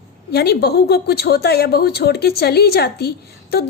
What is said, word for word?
यानी बहू को कुछ होता या बहू छोड़ के चली जाती तो